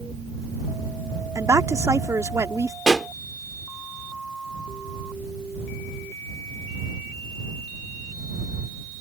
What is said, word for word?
And back to ciphers went we...